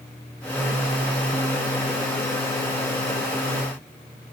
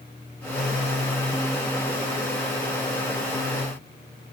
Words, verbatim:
(no speech)